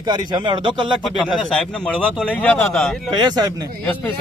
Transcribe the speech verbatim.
અધિકારી છે, અમે અડધો કલાકથી બેઠા છે. સાહેબ ને મળવા તો લઈ જતા હતા. કયા સાહેબ ને? એસપી